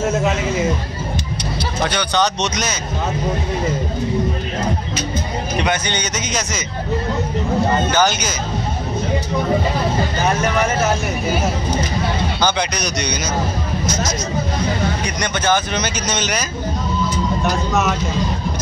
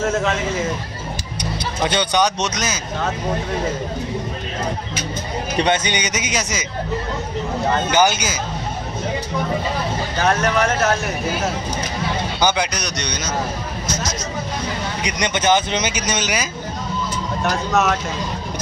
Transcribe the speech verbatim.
लगाने के लिए। अच्छा सात बोतलें सात बोतलें ले तो पैसे ले गए थे कि कैसे डाल के डालने वाले डाल ले। हाँ प्रैक्टिस होती होगी ना। कितने पचास रुपए में कितने मिल रहे हैं? पचास में आठ है।